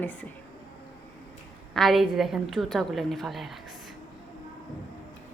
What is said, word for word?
নিছে আর এই যে দেখেন চুচাগুলো এনে ফালায় রাখছে।